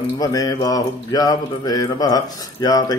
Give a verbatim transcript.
वने बाहुभ्यामुदते नमः यात